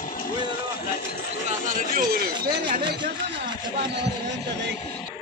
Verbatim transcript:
我也是吧，来，我马上来六个人。对呀，那就是呢，这把那个人在那。